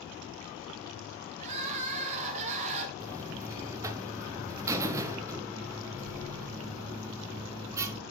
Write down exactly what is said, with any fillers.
(no speech)